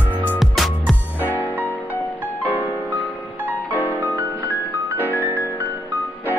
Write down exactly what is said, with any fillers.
(no speech)